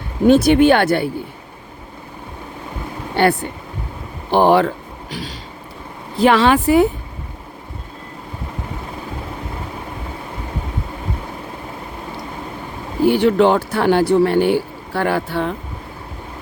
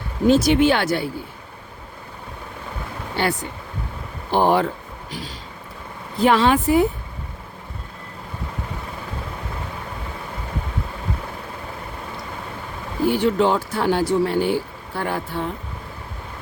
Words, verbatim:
नीचे भी आ जाएगी ऐसे, और यहाँ से ये जो डॉट था ना जो मैंने करा था,